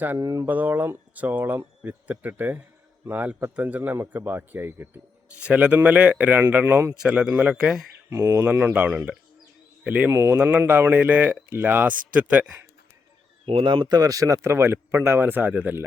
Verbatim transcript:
അൻപതോളം ചോളം വിത്തിട്ടിട്ട് നാൽപ്പത്തഞ്ചെണ്ണം നമുക്ക് ബാക്കിയായി കിട്ടി. ചിലതുമ്മൽ രണ്ടെണ്ണം ചിലതുമ്മലൊക്കെ മൂന്നെണ്ണം ഉണ്ടാവണുണ്ട്. അതിൽ ഈ മൂന്നെണ്ണം ഉണ്ടാവണതിൽ ലാസ്റ്റത്തെ മൂന്നാമത്തെ വെർഷൻ അത്ര വലിപ്പം ഉണ്ടാവാൻ സാധ്യതയില്ല.